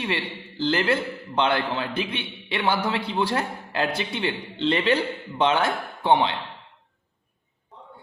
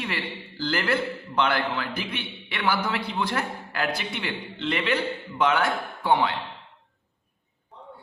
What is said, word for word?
অ্যাডজেক্টিভের level বাড়ায় কমায়। Degree এর মাধ্যমে কি বোঝায়? অ্যাডজেক্টিভের লেভেল বাড়ায় কমায়।